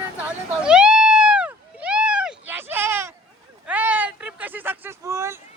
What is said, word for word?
trip कशी successful